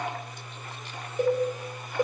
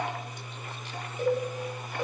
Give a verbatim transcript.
(no speech)